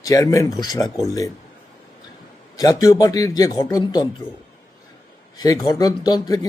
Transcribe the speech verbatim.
Chairman ঘোষণা করলেন। জাতীয় পার্টির যে গঠনতন্ত্র, সেই গঠনতন্ত্রে